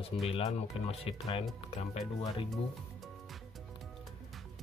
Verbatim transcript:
sembilan mungkin masih tren sampai dua ribu.